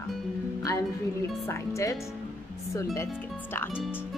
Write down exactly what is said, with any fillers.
I'm really excited. So let's get started.